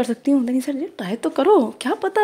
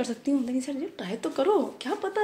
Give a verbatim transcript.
कर सकती हूँ। नहीं सर जी ट्राई तो करो, क्या पता